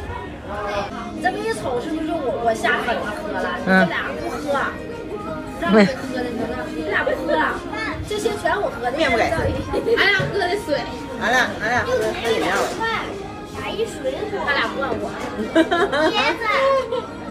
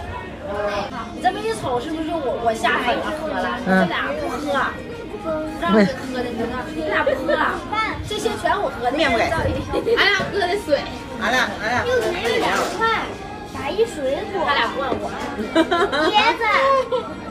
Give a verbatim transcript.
这么一瞅，是不是我我下粉了喝了？你俩不喝，让你喝的，你俩你俩不喝，这些全我喝的。面不给，俺俩喝的水，俺俩俺俩喝的饮料。打一水果，他俩灌我。椰子。